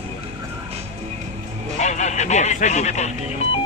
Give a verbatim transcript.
Nie, przebieg.